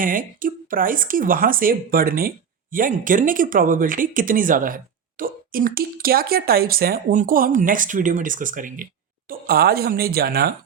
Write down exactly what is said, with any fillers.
हैं कि प्राइस की वहाँ से बढ़ने या गिरने की प्रोबेबिलिटी कितनी ज़्यादा है। तो इनकी क्या क्या टाइप्स हैं उनको हम नेक्स्ट वीडियो में डिस्कस करेंगे। तो आज हमने जाना